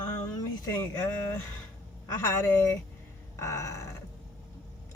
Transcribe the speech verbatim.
Um, let me think. Uh, I had a uh,